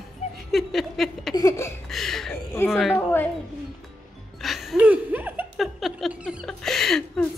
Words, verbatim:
Isso não é.